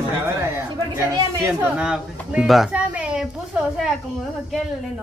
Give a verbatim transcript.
Sí, porque ese día me hizo, me, me puso, o sea, como dijo aquel,